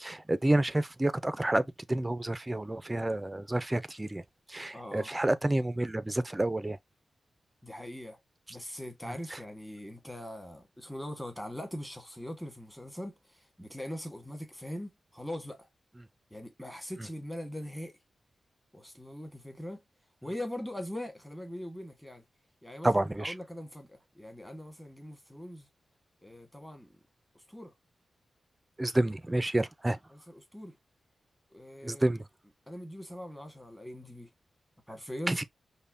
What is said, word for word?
دي أنا شايف دي كانت أكتر حلقة بتشدني، اللي هو بيظهر فيها واللي هو فيها ظاهر فيها كتير يعني. آه، اه، في حلقات تانية مملة بالذات في الأول يعني. دي حقيقة. بس انت مم. عارف يعني انت اسمه دوت، لو اتعلقت بالشخصيات اللي في المسلسل بتلاقي نفسك اوتوماتيك فاهم خلاص بقى. مم. يعني ما مم. حسيتش بالملل ده نهائي. وصل لك الفكرة؟ مم. وهي برضو أذواق، خلي بالك بيني وبينك يعني. يعني طبعا يا مثلا باشا. أقول لك أنا مفاجأة، يعني أنا مثلا جيم اوف ثرونز طبعا أسطورة. اصدمني ماشي يلا ها. مسلسل أسطوري. آه، اصدمني. أنا مديله سبعة من عشرة على أي إم دي بي حرفيا. كتير.